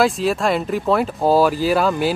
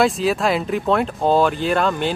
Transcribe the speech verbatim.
guys ये था entry point और ये रहा मेन